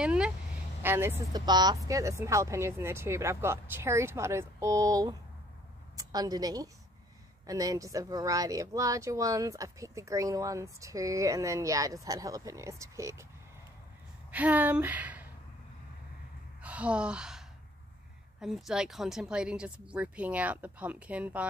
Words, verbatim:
And this is the basket. There's some jalapenos in there too, but I've got cherry tomatoes all underneath. And then just a variety of larger ones. I've picked the green ones too. And then, yeah, I just had jalapenos to pick. Um, oh, I'm like contemplating just ripping out the pumpkin vine.